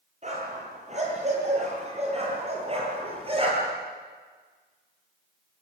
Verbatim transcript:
(no speech)